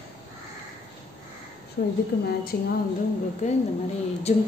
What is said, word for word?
so இதுக்கு மேட்சிங்காக வந்து உங்களுக்கு இந்த மாதிரி ஜிம்